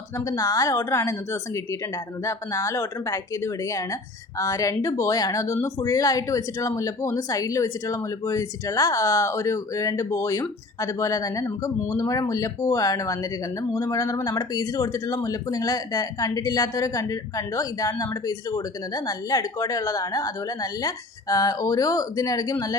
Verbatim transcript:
നമുക്ക് നാല് ഓർഡറാണ് ഇന്നത്തെ ദിവസം കിട്ടിയിട്ടുണ്ടായിരുന്നത്. അപ്പോൾ നാല് ഓർഡറും പാക്ക് ചെയ്ത് വിടുകയാണ്. രണ്ട് ബോയാണ്, അതൊന്ന് ഫുള്ളായിട്ട് വെച്ചിട്ടുള്ള മുല്ലപ്പൂ, ഒന്ന് സൈഡിൽ വെച്ചിട്ടുള്ള മുല്ലപ്പൂ വെച്ചിട്ടുള്ള ഒരു രണ്ട് ബോയും, അതുപോലെ തന്നെ നമുക്ക് മൂന്ന് മുഴം മുല്ലപ്പൂവാണ് വന്നിരിക്കുന്നത്. മൂന്ന് മുഴം എന്ന് പറയുമ്പോൾ നമ്മുടെ പേജിൽ കൊടുത്തിട്ടുള്ള മുല്ലപ്പൂ നിങ്ങൾ കണ്ടിട്ടില്ലാത്തവർ കണ്ടു കണ്ടോ ഇതാണ് നമ്മുടെ പേജിൽ കൊടുക്കുന്നത്. നല്ല അടുക്കോടെ ഉള്ളതാണ്. അതുപോലെ നല്ല ഓരോ ഇതിനിടയ്ക്കും നല്ല